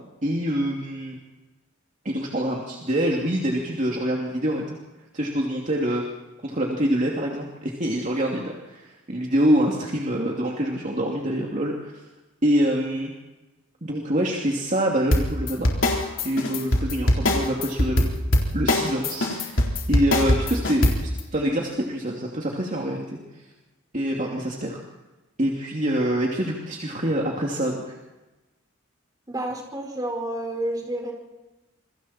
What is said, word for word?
Et, euh, et donc je prends un petit déj, oui, d'habitude, je regarde une vidéo en même temps. Tu sais, je pose mon tel, heu, contre la bouteille de lait, par exemple, et je regarde une une vidéo ou un stream, heu, devant lequel je me suis endormi d'ailleurs, lol. Et hem, donc ouais, je fais ça, bah là, je trouve le tabac. Et heu, je fais rien, simplement, on va cautionner le le silence. Et heu, parce que c'était c'était un exercice et puis ça ça peut s'apprécier en réalité. Et par contre, ça se perd. Et puis, heu, et puis toi, du coup, qu'est-ce que tu ferais, heu, après ça? Bah, je pense genre, heu, je verrais